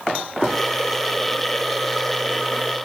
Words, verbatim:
(no speech)